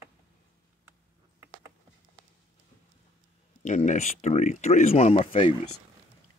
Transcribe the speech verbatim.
And there's three. Three is one of my favorites.